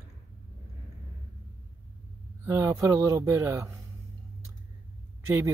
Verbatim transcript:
Uh, I'll put a little bit of J B